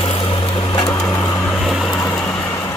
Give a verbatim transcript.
(no speech)